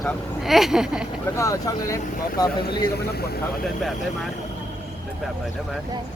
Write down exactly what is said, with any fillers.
ครับแล้วก็ช่องเล็กๆหมอปลาแฟมิลี่ก็ไม่ต้องกดครับเดินแบบได้ไหมเดินแบบหน่อยได้ไหม